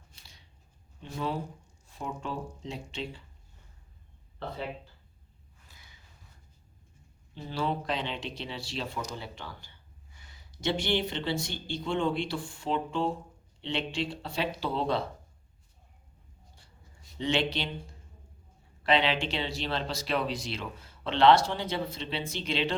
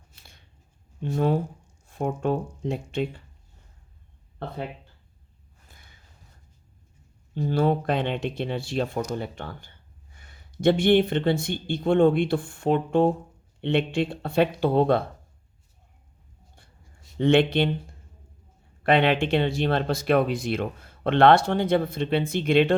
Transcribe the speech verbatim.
no photoelectric effect, no kinetic energy या photo electron. जब ये फ्रिक्वेंसी इक्वल होगी तो फोटो इलेक्ट्रिक अफेक्ट तो होगा, लेकिन काइनेटिक एनर्जी हमारे पास क्या होगी, ज़ीरो। और लास्ट वन है जब फ्रिक्वेंसी ग्रेटर